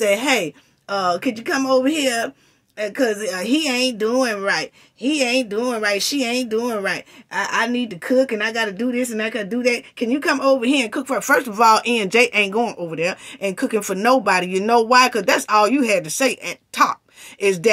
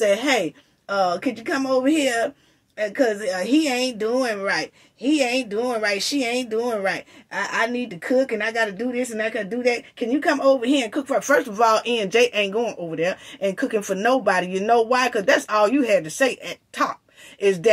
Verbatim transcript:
say, hey, uh, could you come over here? Because uh, he ain't doing right. He ain't doing right. She ain't doing right. I, I need to cook, and I got to do this, and I got to do that. Can you come over here and cook for her? First of all, E and J ain't going over there and cooking for nobody. You know why? Because that's all you had to say at top is that.